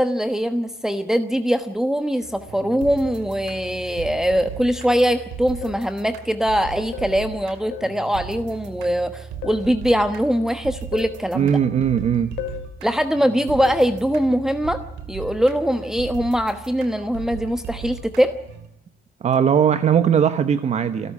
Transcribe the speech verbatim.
اللي هي من السيدات دي بياخدوهم يصفروهم وكل شوية يحطوهم في مهمات كده اي كلام ويقعدوا يتريقوا عليهم و... والبيض بيعاملوهم وحش وكل الكلام ده امم لحد ما بيجوا بقى هيدوهم مهمة يقولوا لهم ايه، هم عارفين ان المهمة دي مستحيل تتم. اه اللي هو احنا ممكن نضحي بيكم عادي يعني.